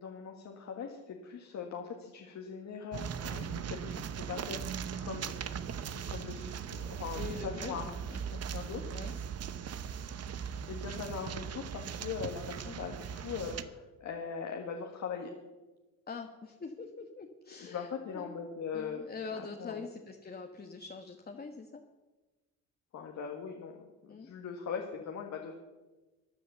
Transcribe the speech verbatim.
Dans mon ancien travail, c'était plus, heu, bah, en fait, si tu faisais une erreur, c'était pas comme comme enfin, oui, ça pour un quelqu'un d'autre ouais. Et bien, ça a un retour parce que, heu, la personne, bah, du coup, heu, elle elle va devoir travailler. Ah! Et parfois, tu es là en mode, heu, heu, elle va devoir travailler, attends c'est parce qu'elle aura plus de charge de travail, c'est ça? Enfin, elle va oui, non, Mmh. vu le travail, c'était vraiment elle va dev